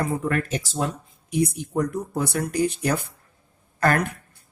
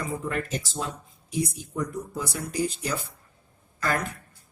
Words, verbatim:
I'm going to write x one is equal to percentage f and